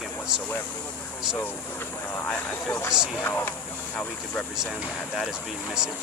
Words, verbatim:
whatsoever. So uh, I, I fail to see how how he could represent that, that as being missing.